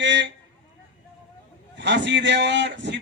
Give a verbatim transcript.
ফাঁসি দেওয়ার